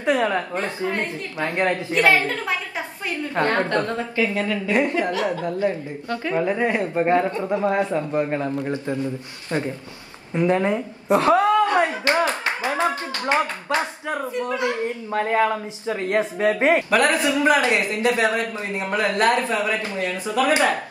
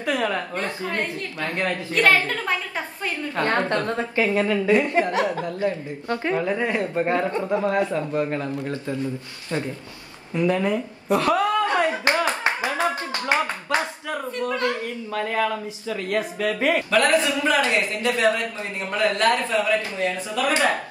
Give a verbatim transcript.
നല്ല ഉണ്ട്, വളരെ ഉപകാരപ്രദമായ സംഭവങ്ങളാണ് നമ്മൾ തന്നത്. ഓക്കെ, എന്താണ്? മലയാളം ഹിസ്റ്ററി. യെസ് ബേബി, വളരെ സിമ്പിൾ ആണ്. എന്റെ ഫേവറേറ്റ് മൂവി, നമ്മളെല്ലാരും ഫേവറേറ്റ് മൂവിയാണ്. സോ തുടങ്ങട്ടെ.